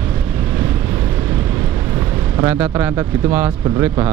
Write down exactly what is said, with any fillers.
rentet-rentet gitu malah sebenarnya bahaya.